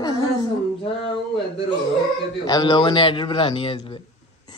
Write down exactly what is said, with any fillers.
समझाऊं इधर हो रहा है। अब लोगों ने एडिट बनानी है इस पे।